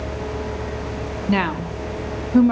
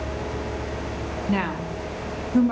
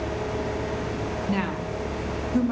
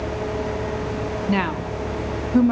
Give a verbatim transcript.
Now, whom